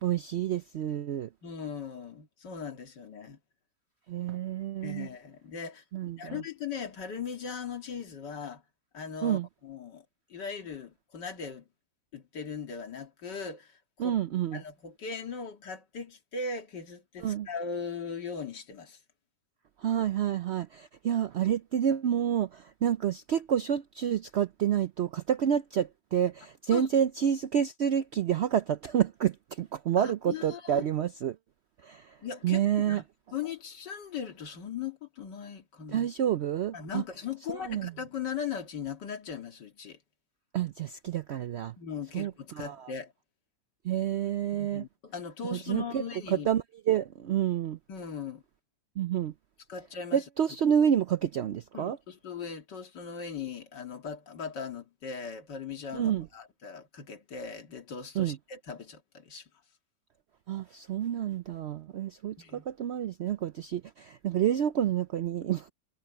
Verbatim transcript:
美味しいです。うん、そうなんですよね。へええ、えで、なるなんだ。べくね、パルミジャーノチーズは、あの、うん、もういわゆる粉で売売ってるんではなく、こ、うん、うん、あの固形のを買ってきて削って使うん。うようにしてます。はいはいはい。いや、あれってでも、なんか結構しょっちゅう使ってないと硬くなっちゃって、そう、全然チーズ削り器で歯が立たなくって困ることってあります。いや、結構ラッねえ。プに包んでるとそんなことないかな。大丈夫？あ、なんあ、かそこまでそうなんだ。硬くならないうちになくなっちゃいます、うち。あ、じゃあ好きだからだ。もうそう結構使っか。て。へえ。あの、トーストの私も結構塊上に、で、うん。うん、うんうん。使っちゃいまえ、す。トーストの上にもかけちゃうんですうん、か？トースト上、トーストの上に、あの、バ、バター塗って、パルミジャーノバうん、ーってかけて、で、トーストしうん。て食べちゃったりします。あ、そうなんだ。え、そういう使い方もあるんですね。なんか私、なんか冷蔵庫の中に